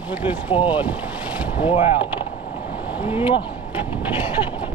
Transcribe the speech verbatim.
with this board. Wow.